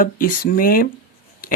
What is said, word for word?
अब इसमें